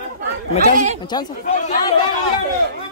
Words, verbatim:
Macam macam